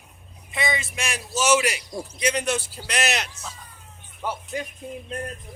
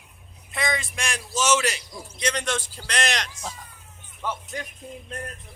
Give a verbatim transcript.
Perry's men loading, giving those commands. About fifteen minutes of